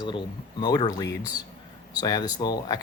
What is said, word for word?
little motor leads. So I have this little